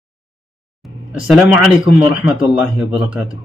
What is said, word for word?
Assalamu alaikum warahmatullahi wabarakatuh.